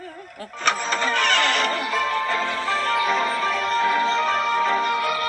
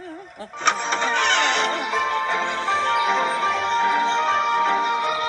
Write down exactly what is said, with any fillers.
(no speech)